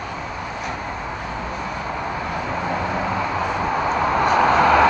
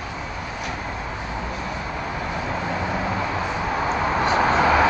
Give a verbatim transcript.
(no speech)